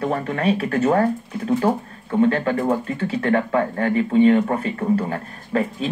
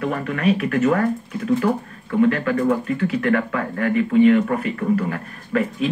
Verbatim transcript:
Wang tu naik, kita jual, kita tutup. Kemudian pada waktu itu kita dapat uh, dia punya profit, keuntungan. Baik, ini